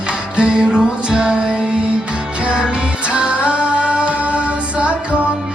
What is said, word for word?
ได้รู้ใจแค่มีเธอสักคน